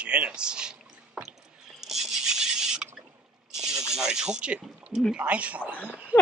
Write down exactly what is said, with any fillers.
Janice. She doesn't know he's hooked yet. Mm. Nice fella.